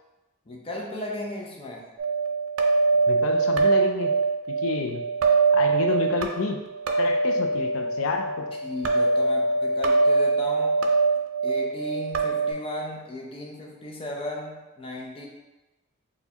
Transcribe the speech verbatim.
विकल्प लगेंगे इसमें, विकल्प शब्द लगेंगे क्योंकि आएंगे तो विकल्प ही, प्रैक्टिस होती है विकल्प से यार। तो ठीक है, तो मैं विकल्प दे देता हूँ अठारह सौ इक्यावन, अठारह सौ सत्तावन, उन्नीस सौ